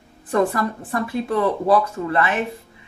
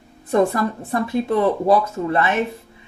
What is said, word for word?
So some, some people walk through life